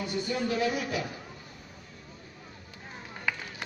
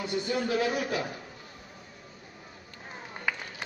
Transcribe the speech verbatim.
concesión de la ruta.